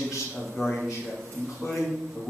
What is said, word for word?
of guardianship, including the